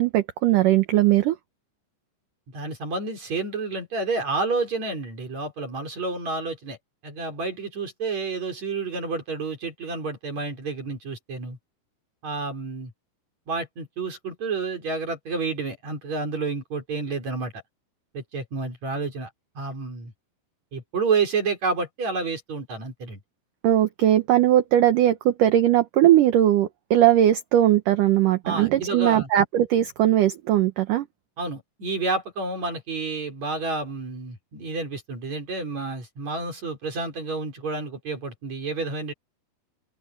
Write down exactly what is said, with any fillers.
పెట్టుకున్నారా ఇంట్లో మీరు? దానికి సంబంధించి సీనరీలంటే అదే ఆలోచనేనండి. లోపల మనసులో ఉన్న ఆలోచనే. ఇక బయటికి చూస్తే ఏదో సూర్యుడు కనబడతాడు, చెట్లు కనబడతాయి మా ఇంటి దగ్గర నుంచి చూస్తేను. ఆహ్, హ్మ్, వాటిని చూసుకుంటూ జాగ్రత్తగా వేయడమే. అంతగా అందులో ఇంకోటేం లేదనమాట. ప్రత్యేకమైనటువంటి ఆలోచన. ఆహ్, హ్మ్, ఎప్పుడూ వేసేదే కాబట్టి అలా వేస్తూ ఉంటాను అంతేనండి. ఓకే. పని ఒత్తిడది ఎక్కువ పెరిగినప్పుడు మీరు ఇలా వేస్తూ ఉంటారనమాట. ఆ! అంటే ఇదొక చిన్న పేపర్ తీసుకొని వేస్తూ ఉంటారా? అవును. ఈ వ్యాపకం మనకి బాగా హ్మ్, ఇదనిపిస్తుంటుంది. ఇదంటే మా మనసు ప్రశాంతంగా ఉంచుకోవడానికి ఉపయోగపడుతుంది. ఏ విధమైన